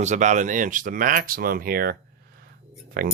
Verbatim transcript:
is about an inch. The maximum here, if I can